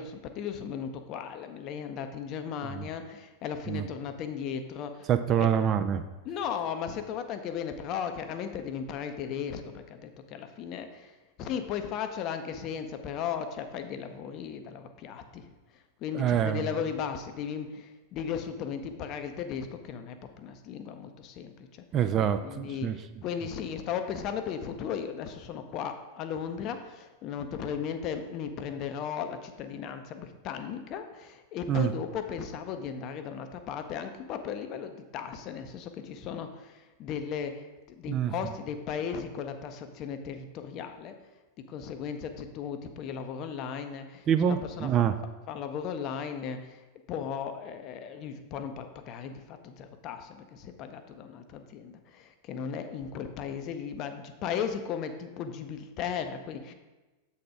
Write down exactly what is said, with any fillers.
Infatti io sono venuto qua, la- lei è andata in Mm, Germania e alla fine è mm. tornata indietro. Si è trovata E- male. No, ma si è trovata anche bene, però chiaramente devi imparare il tedesco perché ha detto che alla fine sì, poi farcela anche senza, però cioè, fai dei lavori da lavapiatti, quindi cioè, fai Eh, dei lavori bassi, devi, devi assolutamente imparare il tedesco che non è proprio una lingua molto semplice. esatto, sì, Quindi, sì. quindi sì, stavo pensando per il futuro, io adesso sono qua a Londra, molto probabilmente mi prenderò la cittadinanza britannica e poi Mm, dopo pensavo di andare da un'altra parte, anche proprio a livello di tasse, nel senso che ci sono delle- dei mm, posti, dei paesi con la tassazione territoriale, di conseguenza se tu, tipo io lavoro online, se una tipo? persona fa, fa- Ah, fa un lavoro online può, eh, rius- può non pa- pagare di fatto zero tasse perché sei pagato da un'altra azienda che non è in quel paese lì, ma gi- paesi come tipo Gibilterra, quindi